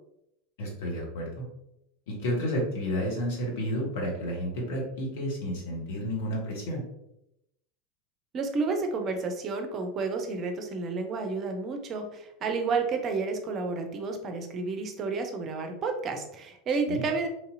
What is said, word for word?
Estoy de acuerdo. ¿Y qué otras actividades han servido para que la gente practique sin sentir ninguna presión? Los clubes de conversación con juegos y retos en la lengua ayudan mucho, al igual que talleres colaborativos para escribir historias o grabar podcast. El intercambio de